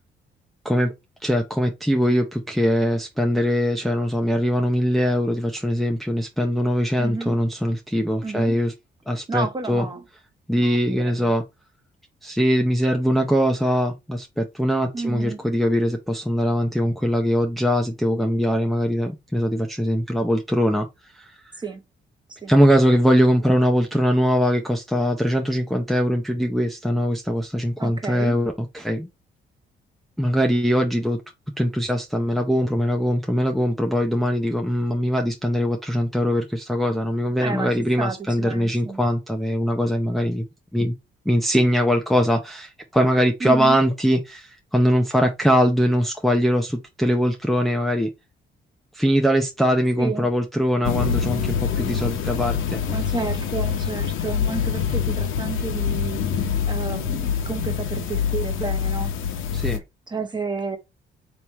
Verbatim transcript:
Come cioè, come tipo io più che spendere cioè, non lo so, mi arrivano mille euro, ti faccio un esempio, ne spendo novecento, Mh-mh. non sono il tipo. Cioè Mh-mh. io s No, quello aspetto no. No, di che ne figurati. so, se mi serve una cosa, aspetto un attimo, Mh-mh. cerco di capire se posso andare avanti con quella che ho già, se devo cambiare magari da che ne so, ti faccio un esempio, la poltrona. Sì, sì. Mettiamo caso che voglio comprare una poltrona nuova che costa trecentocinquanta euro in più di questa, no, questa costa cinquanta Okay. euro, okay. Magari oggi to tutto entusiasta me la compro, me la compro, me la compro, poi domani dico: "Mhmm, ma mi va di spendere quattrocento euro per questa cosa? Non mi conviene Eh, no, magari ci prima sta, spenderne effettivamente. cinquanta per una cosa che magari mi mi mi insegna qualcosa e poi magari più Mh-mh. avanti, quando non farà caldo e non squaglierò su tutte le poltrone, magari finita l'estate mi compro Sì. una poltrona quando c'ho anche un po' più di soldi da parte." Ma certo, certo, anche perché si tratta anche di, ehm, comunque saper gestire bene, no, Sì. cioè se